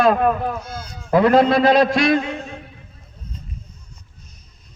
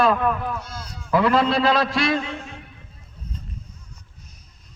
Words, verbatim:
অভিনন্দন জানাচ্ছি।